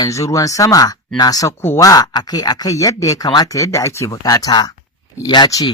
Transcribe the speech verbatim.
yanzu ruwan sama na saukowa akai-akai yadda ya kamata yadda ake bukata, ya ce.